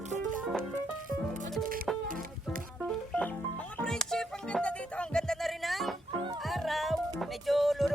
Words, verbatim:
Mga friendship, ang ganda dito. Ang ganda na rin ang araw. Medyo